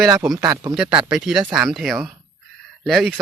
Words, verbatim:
เวลาผมตัดผมจะตัดไปทีละสามแถวแล้วอีก